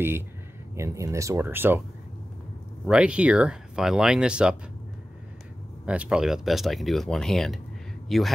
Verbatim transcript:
be in, in this order. So right here, if I line this up, that's probably about the best I can do with one hand. You have